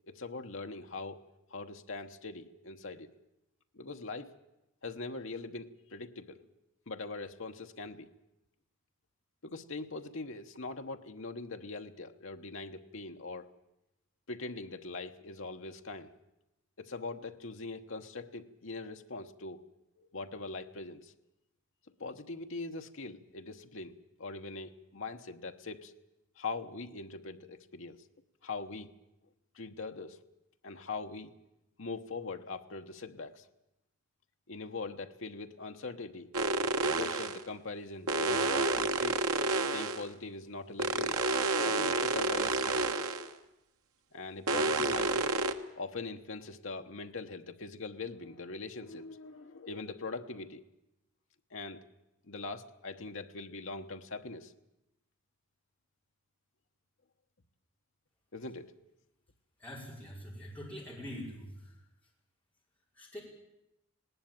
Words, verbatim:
It's about learning how how to stand steady inside it. Because life has never really been predictable, but our responses can be. Because staying positive is not about ignoring the reality or denying the pain or pretending that life is always kind. It's about that choosing a constructive inner response to whatever life presents. So positivity is a skill, a discipline, or even a mindset that shapes how we interpret the experience, how we treat the others, and how we move forward after the setbacks. In a world that filled with uncertainty, pressure, the comparison, staying positive is not a luxury. It's a survival skill. And a positive mindset often influences the mental health, the physical well-being, the relationships, even the productivity. And the last, I think that will be long-term happiness, isn't it? Absolutely, absolutely. I totally agree with you. Stay,